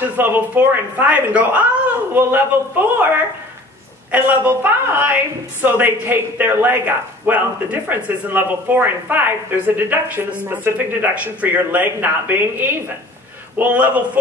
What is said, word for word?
is level four and five and go, oh, well, level four and level five, so they take their leg up. Well, the difference is in level four and five, there's a deduction, a specific deduction for your leg not being even. Well, in level four,